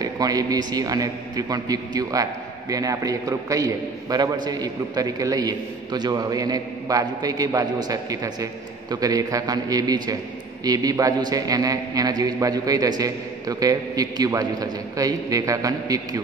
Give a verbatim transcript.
ત્રિકોણ એ B C અને ત્રિકોણ પી ક્યુ આર બેને આપણે એકરૂપ કહીએ, બરાબર છે, એકરૂપ તરીકે લઈએ તો જો હવે એને બાજુ કઈ કઈ બાજુઓ સરખી થશે તો કે રેખાખંડ એ બી છે, એ બી બાજુ છે એને એના જેવી બાજુ કઈ થશે તો કે પી ક્યુ બાજુ થશે, કઈ રેખાખંડ પી ક્યુ.